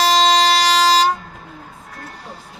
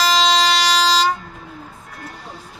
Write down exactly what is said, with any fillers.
(no speech)